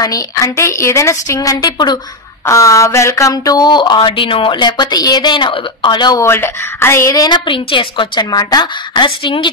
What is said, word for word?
కానీ అంటే ఏదైనా స్ట్రింగ్ అంటే ఇప్పుడు వెల్కమ్ టు ఆర్డినో లేకపోతే ఏదైనా ఆల్ ఓవర్ వరల్డ్ అలా ఏదైనా ప్రింట్ చేసుకోవచ్చు అనమాట. అలా స్ట్రింగ్